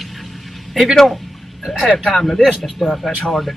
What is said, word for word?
If you don't have time to listen to stuff, that's hard to